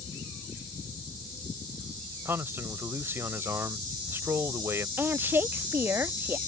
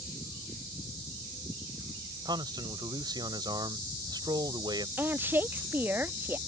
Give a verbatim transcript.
Coniston, with Lucy on his arm, strolled away. And Shakespeare, she